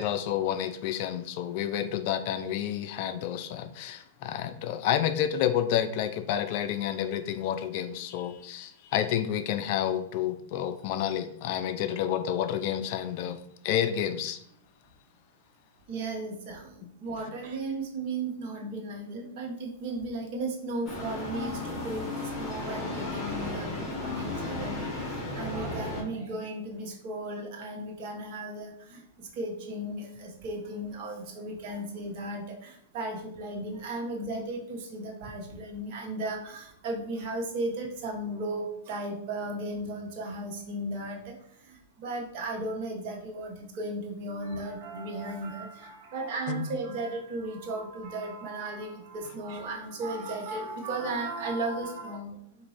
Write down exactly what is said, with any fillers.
also one exhibition, so we went to that and we had those. Uh, and uh, I'm excited about that, like uh, paragliding and everything, water games. So I think we can have to uh, Manali. I'm excited about the water games and uh, air games. Yes, um, water games means not be like that, but it will be like in a snowfall. We used to play with the snow while getting uh, from outside, and we can be going to be scroll, and we can have the sketching, uh, skating. Also, we can say that parachute lighting. I am excited to see the parachute lighting, and uh, uh, we have said that some rope type uh, games also have seen that, but I don't know exactly what it's going to be on that behind that. But I'm so excited to reach out to that Manali with the snow. I'm so excited because I, I love the snow.